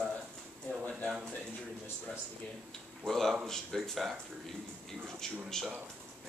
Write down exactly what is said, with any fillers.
uh, Hale went down with the injury and missed the rest of the game? Well, that was a big factor. He, he was chewing us out.